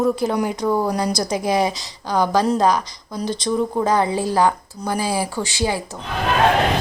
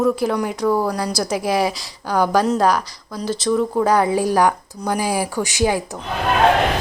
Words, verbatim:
ಮೂರು ಕಿಲೋಮೀಟ್ರು ನನ್ನ ಜೊತೆಗೆ ಬಂದ, ಒಂದು ಚೂರು ಕೂಡ ಅಳ್ಳಿಲ್ಲ. ತುಂಬಾ ಖುಷಿ ಆಯಿತು.